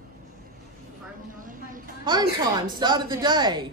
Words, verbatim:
Harlan time. Home time, start of the day.